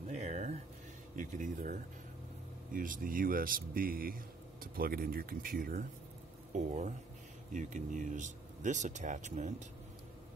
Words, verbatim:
There, you could either use the U S B to plug it into your computer, or you can use this attachment